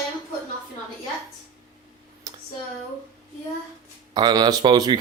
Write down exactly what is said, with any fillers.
I haven't put nothing on it yet. So, yeah. And I suppose we